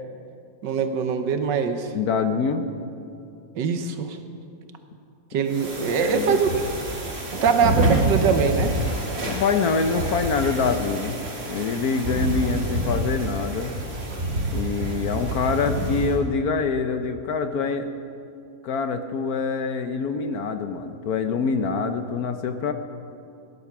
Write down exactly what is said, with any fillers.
Não lembro o nome dele, mas... Gaguinho. Isso. Que ele... Ele faz o... trabalho na prefeitura também, né? Não faz não, ele não faz nada da vida. Ele ganha dinheiro sem fazer nada. E é um cara que eu digo a ele, eu digo, cara, tu é... Cara, tu é iluminado, mano. Tu é iluminado, tu nasceu pra...